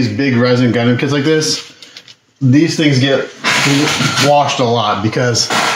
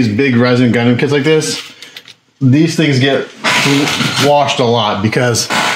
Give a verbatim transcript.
These big resin Gundam kits like this, these things get washed a lot because